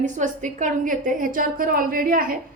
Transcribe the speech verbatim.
मी स्वस्तिक काढून घेते. ह्याच्यावर खरं ऑलरेडी आहे